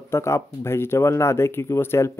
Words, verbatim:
तक आप वेजिटेबल ना दें, क्योंकि वो सेल